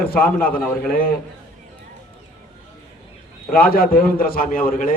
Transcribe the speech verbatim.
சுவாமிநாதன் அவர்களே, ராஜா தேவேந்திர சாமி அவர்களே,